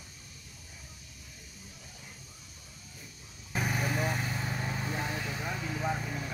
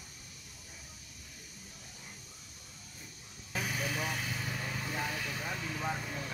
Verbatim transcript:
di luar